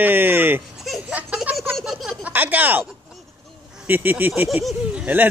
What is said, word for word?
Hey. Angkau.